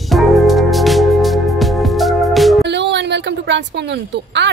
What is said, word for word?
Hello and welcome to transform. तो